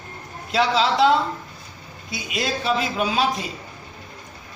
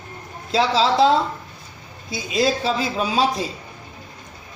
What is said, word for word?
क्या कहा था कि एक कवि ब्रह्मा थे